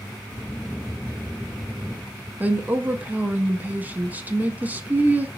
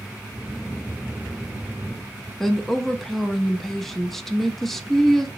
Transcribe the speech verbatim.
and overpowering impatience to make the speediest